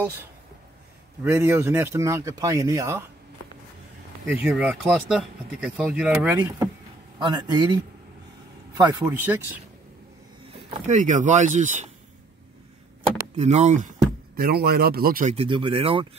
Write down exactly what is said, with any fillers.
The radio is an aftermarket Pioneer. There's your uh, cluster. I think I told you that already. one eighty, five forty-six. Okay, you got visors. They don't, they don't light up. It looks like they do, but they don't.